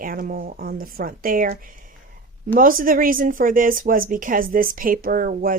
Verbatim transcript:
animal on the front there. Most of the reason for this was because this paper was